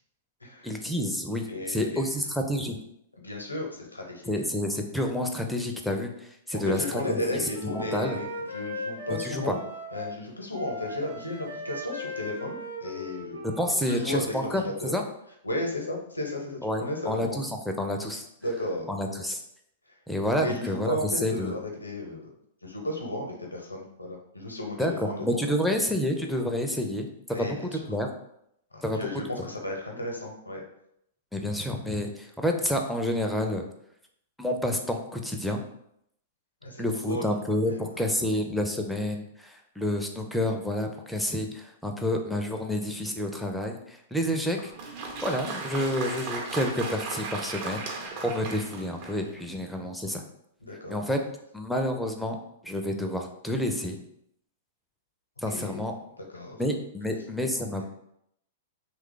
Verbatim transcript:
Ils disent, oui, c'est Et aussi stratégique. bien sûr, c'est C'est stratégique. c'est- c'est purement stratégique, t'as vu? C'est de la Oui, bon, stratégie, et, c'est du et- mental, et je joue mais pas tu joues souvent. pas. Euh, je joue pas souvent en fait. J'ai j'ai une application sur téléphone et Je pense que je c'est joue avec chess point com, c'est navigateur. ça? Ouais, c'est ça, c'est ça, c'est ça. Tu Ouais, connais on ça? l'a Bon, tous en fait, on l'a tous. On d'accord. l'a tous. Et voilà, Et je donc euh, joue voilà, pas en fait j'essaie euh, de... avec des. euh, je joue pas souvent avec des personnes. Voilà. Je joue sur mon téléphone D'accord. Mais tu devrais normalement. essayer, tu devrais essayer. Ça va beaucoup te Effectivement. plaire. Ça Ah, va je, beaucoup je te pense que plaire. ça va être intéressant. Ouais. Mais bien sûr, mais en fait, ça, en général, euh, mon passe-temps quotidien, Ah, c'est le foot un drôle. peu Ouais. pour casser la semaine, le snooker, voilà, pour casser un peu ma journée difficile au travail. Les échecs, voilà, je, je joue quelques parties par semaine pour me défouler un peu, et puis généralement, c'est ça. Mais en D'accord. fait, malheureusement, je vais devoir te laisser, Oui. sincèrement, D'accord. mais, mais, mais ça m'a